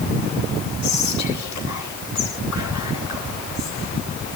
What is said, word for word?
Streetlights Chronicles.